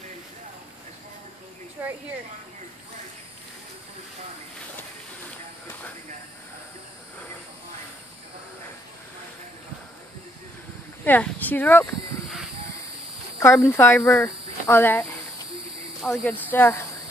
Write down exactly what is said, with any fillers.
It's right here. Yeah, see the rope? Carbon fiber, all that, all the good stuff.